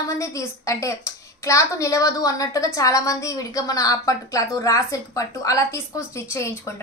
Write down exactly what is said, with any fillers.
మంది తీసు అంటే క్లాత్ నిలవదు అన్నట్టుగా చాలా మంది విడిగా మన ఆ పట్టు క్లాత్ రా సిల్క్ పట్టు అలా తీసుకొని స్టిచ్ చేయించుకుంటారు.